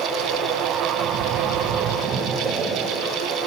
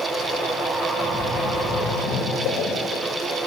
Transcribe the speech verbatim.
(no speech)